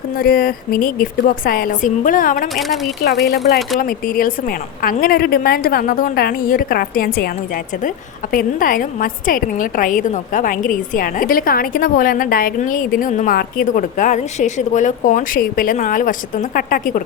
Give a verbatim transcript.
ഒരു mini gift box ആയാലോ. Simple ആവണം എന്ന വീട്ടിൽ അവൈലബിൾ ആയിട്ടുള്ള മെറ്റീരിയൽസും വേണം. അങ്ങനെ ഒരു ഡിമാൻഡ് വന്നതുകൊണ്ടാണ് ഈ ഒരു ക്രാഫ്റ്റ് ഞാൻ ചെയ്യാമെന്ന് വിചാരിച്ചത്. അപ്പോൾ എന്തായാലും മസ്റ്റായിട്ട് നിങ്ങൾ ട്രൈ ചെയ്ത് നോക്കുക. ഭയങ്കര ഈസിയാണ്. ഇതിൽ കാണിക്കുന്ന പോലെ തന്നെ ഡയഗണലി ഇതിനെ ഒന്ന് മാർക്ക് ചെയ്ത് കൊടുക്കുക. അതിനുശേഷം ഇതുപോലെ കോൺ ഷേപ്പിൽ നാല് വശത്തുനിന്ന് കട്ടാക്കി കൊടുക്കുക.